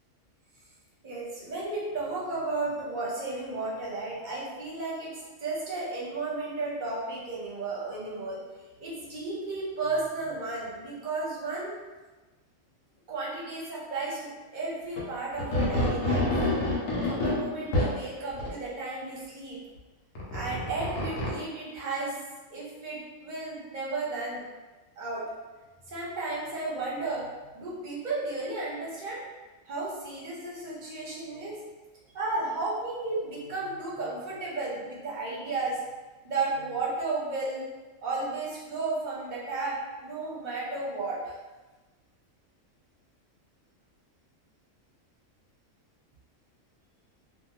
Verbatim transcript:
Yes, when we talk about wa- saving water, right, I feel like it's just an environmental topic anymore. anymore. It's deeply personal one because one quantity supplies to every part of our daily life. From the moment we wake up to the time we sleep, and yet we treat it as if it will never run out. Sometimes I wonder, do people really understand how serious the situation is? Or how we become too comfortable with the ideas that water will always flow from the tap no matter what?